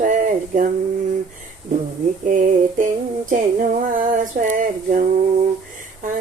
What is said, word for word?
స్వర్గం భూమికే తెంచెను ఆ స్వర్గం